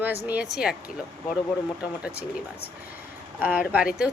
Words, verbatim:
মাছ নিয়েছি এক কিলো, বড় বড় মোটা মোটা চিংড়ি মাছ। আর বাড়িতেও